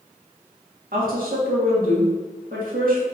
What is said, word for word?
After supper will do, but first